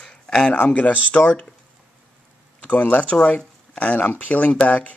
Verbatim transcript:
and I'm gonna start going left to right, and I'm peeling back